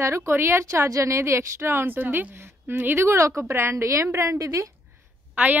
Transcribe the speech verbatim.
చేస్తారు. Courier charge అనేది extra ఉంటుంది. ఇది కూడా ఒక బ్రాండ్. ఏం బ్రాండ్ ఇది? ఐ